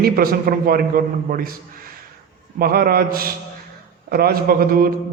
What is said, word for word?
any present from foreign government bodies. Maharaj Raj Bahadur